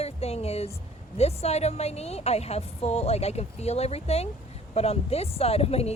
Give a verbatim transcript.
Other thing is this side of my knee, I have full, like I can feel everything, but on this side of my knee,